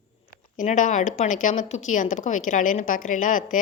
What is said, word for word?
என்னடா அடுப்பு அணைக்காமல் தூக்கி அந்த பக்கம் வைக்கிறாளேன்னு பார்க்குறீங்களா? தே